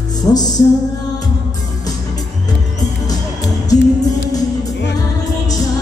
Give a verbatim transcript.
For so long